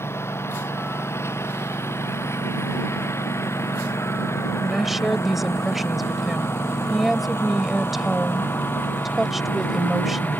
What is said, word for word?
When I shared these impressions with him, he answered me in a tone touched with emotion.